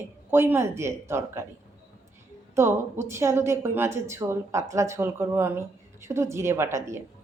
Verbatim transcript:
কই মাছ দিয়ে তরকারি। তো উচ্ছে আলু দিয়ে কই মাছের ঝোল, পাতলা ঝোল করব আমি শুধু জিরে বাটা দিয়ে।